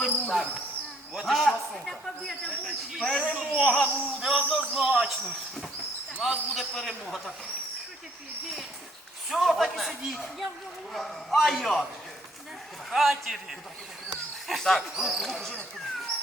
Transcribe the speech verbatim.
Так, от і що, сумка. Перемога буде, однозначно. У нас буде перемога. Так. Все, так і сидіть. А як? В хатері. Так, руку, руку, Женя, куди?